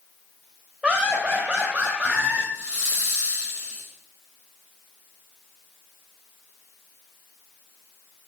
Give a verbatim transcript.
(no speech)